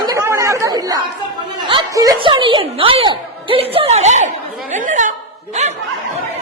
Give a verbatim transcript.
கிழிச்சானு என் நாய கிழிச்சாடே என்னடா